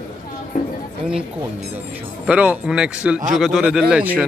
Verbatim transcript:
È un incognito, diciamo. Però un ex ah, giocatore del Lecce